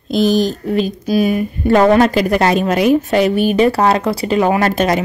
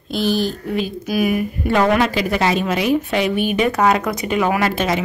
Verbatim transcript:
ഈ ലോണൊക്കെ എടുത്ത കാര്യം പറയും. വീട് കാറൊക്കെ വെച്ചിട്ട് ലോൺ എടുത്ത കാര്യം